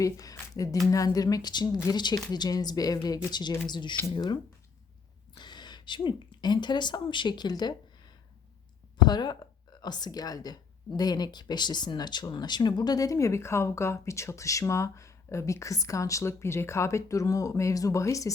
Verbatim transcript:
bir dinlendirmek için geri çekileceğiniz bir evreye geçeceğinizi düşünüyorum. Şimdi enteresan bir şekilde para ası geldi değnek beşlisinin açılımına. Şimdi burada dedim ya, bir kavga, bir çatışma, bir kıskançlık, bir rekabet durumu mevzu bahis